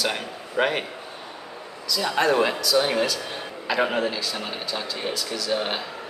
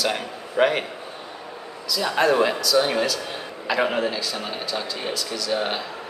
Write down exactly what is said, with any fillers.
Same, right? So yeah, either way. So anyways, I don't know the next time I'm gonna talk to you guys, because uh,